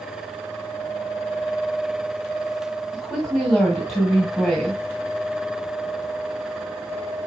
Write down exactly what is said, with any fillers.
He quickly learned to read Braille.